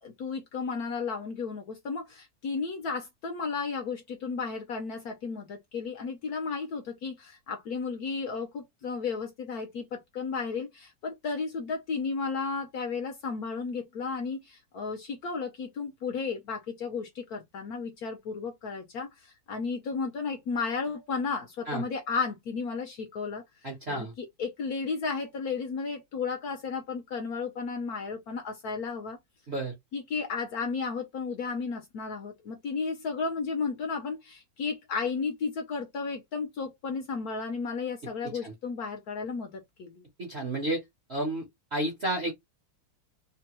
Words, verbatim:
तू इतकं मनाला लावून घेऊ नकोस. तर मग तिने जास्त मला या गोष्टीतून बाहेर काढण्यासाठी मदत केली आणि तिला माहीत होतं, की आपली मुलगी अ, खूप व्यवस्थित आहे, ती पटकन बाहेर येईल. पण तरीसुद्धा तिने मला त्यावेळेला सांभाळून घेतलं आणि अ, शिकवलं, की इथून पुढे बाकीच्या गोष्टी करताना विचारपूर्वक करायच्या आणि तो म्हणतो ना, एक मायाळूपणा हां. स्वतःमध्ये आण, तिने मला शिकवलं. अच्छा. अ, की एक लेडीज आहे, तर लेडीजमध्ये थोडा का असेना, पण कनवाळूपणा आणि मायाळूपणा असायला हवा. बरं. ठीक आहे, आज आम्ही आहोत, पण उद्या आम्ही नसणार आहोत. मग तिने हे सगळं म्हणजे म्हणतो ना आपण, की एक आईने तिचं कर्तव्य एकदम चोखपणे सांभाळलं आणि मला या सगळ्या किती छान! गोष्टीतून बाहेर काढायला मदत केली. किती छान! म्हणजे अं, आईचा एक